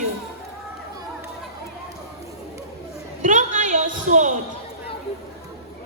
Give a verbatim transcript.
Draw out your sword.